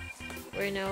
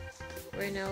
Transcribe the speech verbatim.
Right now